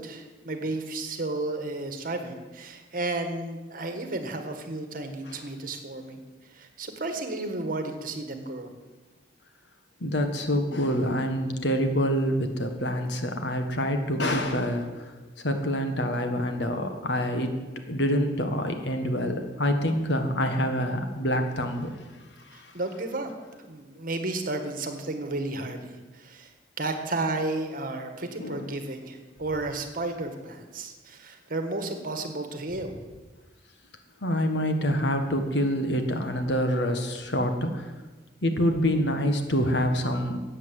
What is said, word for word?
my brave still is thriving. And I even have a few tiny tomatoes forming. Surprisingly rewarding to see them grow. That's so cool. I'm terrible with the plants. I've tried to keep a succulent alive and uh, I, it didn't uh, end well. I think uh, I have a black thumb. Don't give up. Maybe start with something really hardy. Cacti are pretty forgiving, or spider plants. They're most impossible to heal. I might have to kill it another uh, shot. It would be nice to have some